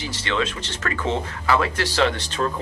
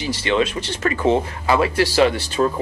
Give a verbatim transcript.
Steelers, which is pretty cool. I like this uh, this turquoise